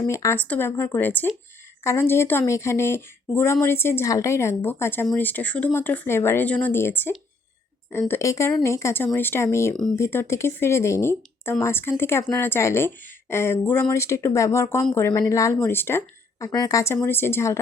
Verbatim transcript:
আমি আস্ত ব্যবহার করেছি, কারণ যেহেতু আমি এখানে গুঁড়া মরিচের ঝালটাই রাখবো, কাঁচামরিচটা শুধুমাত্র ফ্লেভারের জন্য দিয়েছি, তো এই কারণে কাঁচামরিচটা আমি ভিতর থেকে ফেলে দেইনি। তো মাঝখান থেকে আপনারা চাইলে গুঁড়া মরিচটা একটু ব্যবহার কম করে, মানে লাল মরিচটা, আপনারা কাঁচামরিচের ঝালটা